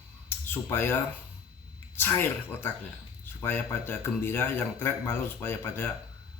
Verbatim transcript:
supaya cair otaknya, supaya pada gembira, yang trade balon supaya pada